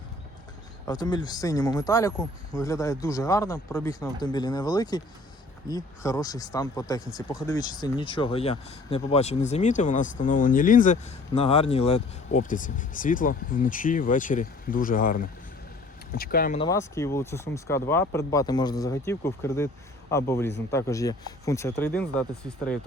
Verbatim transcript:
Автомобіль в синьому металіку, виглядає дуже гарно, пробіг на автомобілі невеликий і хороший стан по техніці. По ходовій частині нічого я не побачив, не замітив. У нас встановлені лінзи на гарній ел і ді-оптиці. Світло вночі, ввечері дуже гарне. Чекаємо на вас, Київ, вулиця Сумська, два. Придбати можна за готівку, в кредит або в лізинг. Також є функція трейд-ін, здати свій старий